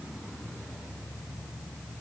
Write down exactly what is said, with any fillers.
(no speech)